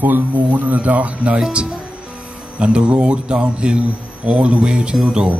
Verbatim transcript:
full moon on a dark night, and the road downhill all the way to your door.